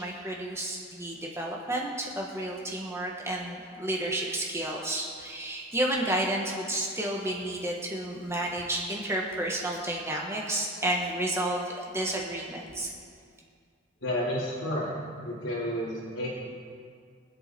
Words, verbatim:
might reduce the development of real teamwork and leadership skills. Human guidance would still be needed to manage interpersonal dynamics and resolve disagreements. That is correct because it